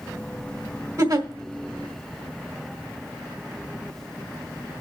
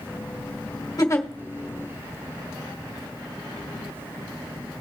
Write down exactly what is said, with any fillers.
(no speech)